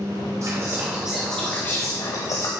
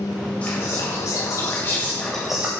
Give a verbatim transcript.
This is the southeast direction.